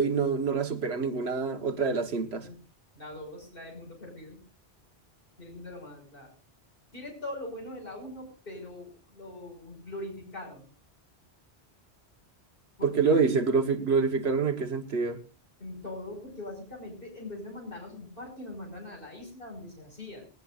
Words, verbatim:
y no, no la supera ninguna otra de las cintas. La dos, la del Mundo Perdido. Es de lo más, la... Tiene todo lo bueno de la uno, pero lo glorificaron. ¿Por qué lo dice? ¿Glorificaron en qué sentido? En todo, porque básicamente en vez de mandarnos a un parque nos mandan a la isla donde se hacía.